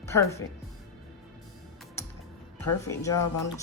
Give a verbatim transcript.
Perfect. Perfect job on the